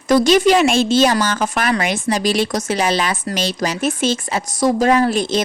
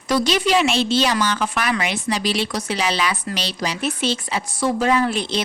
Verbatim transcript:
To give you an idea mga ka-farmers, nabili ko sila last May twenty-six at sobrang liit